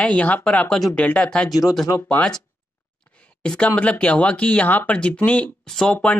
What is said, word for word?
है, यहाँ पर आपका जो डेल्टा था जीरो दशमलव पाँच, इसका मतलब क्या हुआ कि यहाँ पर जितनी सौ पॉइंट